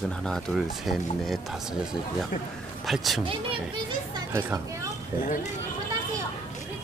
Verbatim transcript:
하나, 둘, 셋, 넷, 다섯, 여섯, 약 팔 층, 네, 팔 강. 네.